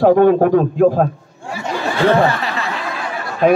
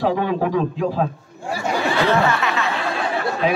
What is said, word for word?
서동은 고등 이 파 이 파